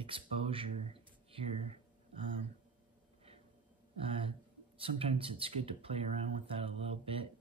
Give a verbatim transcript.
exposure here. Um, uh, sometimes it's good to play around with that a little bit